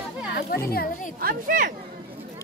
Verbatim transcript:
अभिषेक